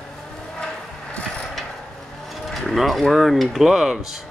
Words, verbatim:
You're not wearing gloves.